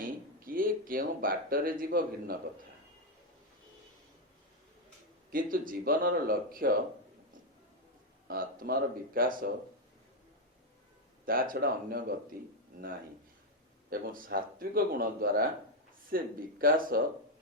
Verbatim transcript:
किए केउ बाटरे जीव भिन्न कथा किंतु जीवनर लक्ष्य आत्मार विकास ता छड़ा अन्य गति नाही एवं सात्विक गुण द्वारा से विकास